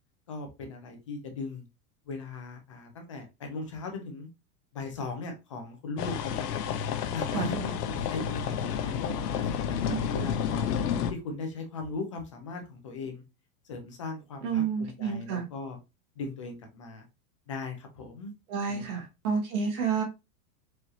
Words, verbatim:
ก็เป็นอะไรที่จะดึงเวลาอ่าตั้งแต่แปดโมงเช้าจนถึงบ่ายสองเนี่ยของคุณลูกของผมแล้วก็ที่คุณได้ใช้ความรู้ความสามารถของตัวเองเสริมสร้างความโอภาคภูเคมิใจค่แล้ะ วก็ดึงตัวเองกลับมาได้ครับผมได้ค่ะ โอเคค่ะ